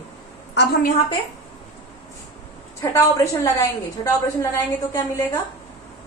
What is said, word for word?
अब हम यहाँ पे छठा ऑपरेशन लगाएंगे। छठा ऑपरेशन लगाएंगे तो क्या मिलेगा,